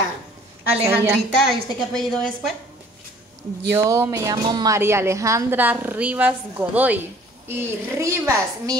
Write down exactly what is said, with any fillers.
Alejandrita, ¿y usted qué apellido es, pues? Yo me llamo María Alejandra Rivas Godoy. Y Rivas, mi